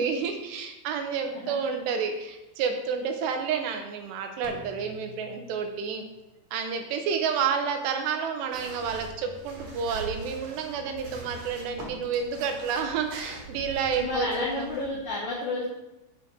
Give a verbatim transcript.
అని చెప్తూ ఉంటది. చెప్తుంటే సర్లే నాన్న నేను మాట్లాడతాలే మీ ఫ్రెండ్ తోటి అని జెప్పేసి ఇగ వాళ్ళ తరహాలో మనం ఇంగ వాళ్ళకి చెప్పుకుంటూ పోవాలి. మేమున్నాం గదా! నీతో మాట్లాడడానికి నువ్వెందుకట్లా డీలా మరి అయిపోతున్నావు? అలాంటప్పుడు తర్వాత రోజు